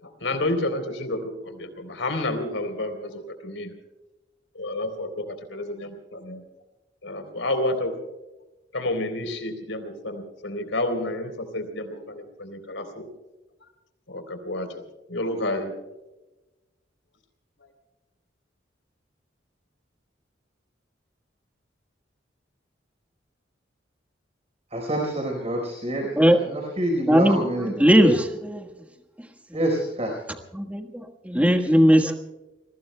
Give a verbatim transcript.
na ndio hicho anachoshindwa kukwambia kwamba hamna lugha ambayo unaweza kutumia alafu watu wakatekeleza jambo fulani, alafu au hata kama umeinitiate jambo fulani kufanyika au una emphasize jambo fulani kufanyika alafu wakakuacha. Hiyo lugha Asante sana kwa wote. Nafikiri leaves. Yes, sir. Nimesikia